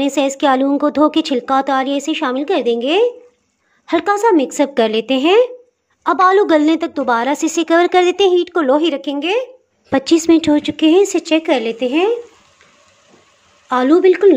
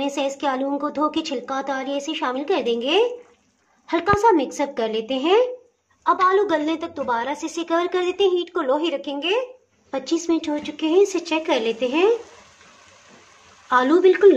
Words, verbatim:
से इसके आलूओं को धो के छिलका उतार के इसे शामिल कर देंगे। हल्का सा मिक्सअप कर लेते हैं। अब आलू गलने तक दोबारा से इसे कवर कर देते हैं। हीट को लो ही रखेंगे। पच्चीस मिनट हो चुके हैं, इसे चेक कर लेते हैं। आलू बिल्कुल